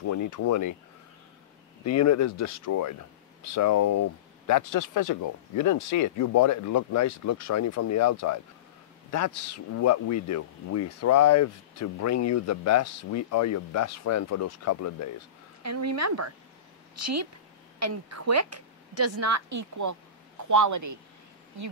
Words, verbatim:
twenty twenty, the unit is destroyed. So that's just physical. You didn't see it. You bought it. It looked nice. It looked shiny from the outside. That's what we do. We thrive to bring you the best. We are your best friend for those couple of days. And remember, cheap and quick does not equal quality.